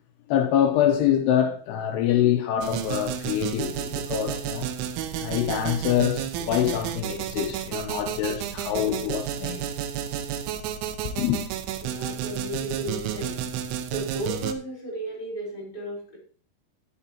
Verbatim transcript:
That purpose is that uh, really heart of uh, creativity because you know uh, it answers why something exists, you know, not just how it was made. The purpose is really the center of